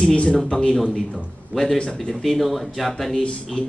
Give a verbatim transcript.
Siniso ng Panginoon dito. Whether sa Pilipino, Japanese, Indian,